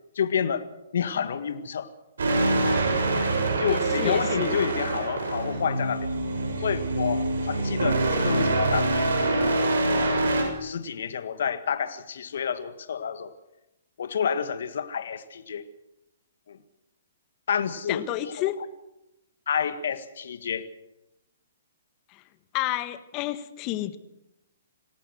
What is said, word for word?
就变得你很容易误测，就你东西就已经好了好或坏在那边。所以我很记得这个为什么当年十几年前我在大概十七岁的时候测的时候，我出来的成绩是 I S T J， 嗯，但是讲多一次 ，I S T J，I S T